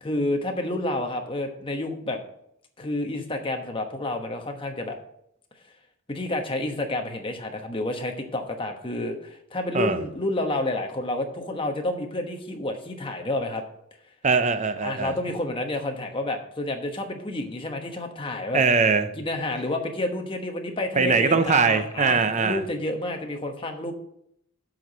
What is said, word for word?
คือถ้าเป็นรุ่นเราอะครับเออในยุคแบบคืออินสตาแกรมสำหรับพวกเรามันก็ค่อนข้างจะแบบวิธีการใช้อินสตาแกรมมันเห็นได้ชัดนะครับหรือว่าใช้ TikTok ก็ตามคือถ้าเป็นรุ่นเออรุ่นเราๆหลายๆคนเราก็ทุกคนเราจะต้องมีเพื่อนที่ขี้อวดขี้ถ่ายด้วยไหมครับเออเออเออเออ่ะอเออเราต้องมีคนแบบนั้นเนี่ยคอนแทคว่าแบบส่วนใหญ่มันจะชอบเป็นผู้หญิงนี้ใช่ไหมที่ชอบถ่ายว่าเอแบบกินออาหารหรือว่าไปเที่ยวนู่นเที่ยวนี่วันนี้ไปไปทะเลไหนก็ต้องถ่ายอ่าอ่าอ่ารูปจะเยอะมากจะมีคนคลั่งรูป